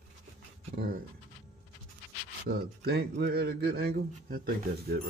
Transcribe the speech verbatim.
All right. So I think we're at a good angle. I think that's good, right?